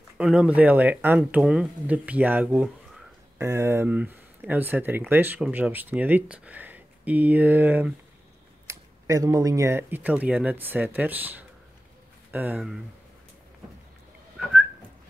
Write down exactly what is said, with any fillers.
O nome dele é Anton de Piago, um, é um setter inglês, como já vos tinha dito, e uh, é de uma linha italiana de setters. Um,